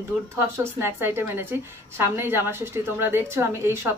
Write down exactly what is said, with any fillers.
দুর্ধর্ষ snacks item এনেছি। সামনেই জামা ষষ্ঠী, তোমরা দেখছো আমি এই সব